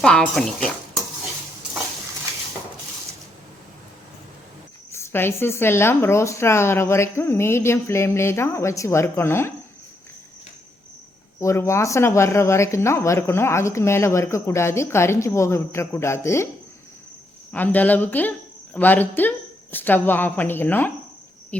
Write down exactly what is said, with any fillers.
இப்போ ஆஃப் பண்ணிக்கலாம். ஸ்பைசஸ் எல்லாம் ரோஸ்ட் ஆகிற வரைக்கும் மீடியம் ஃப்ளேம்லேயே தான் வச்சு வறுக்கணும். ஒரு வாசனை வர்ற வரைக்கும் தான் வறுக்கணும். அதுக்கு மேலே வறுக்கக்கூடாது, கரிஞ்சு போக விட்டுறக்கூடாது. அந்த அளவுக்கு வறுத்து ஸ்டவ் ஆஃப் பண்ணிக்கணும்.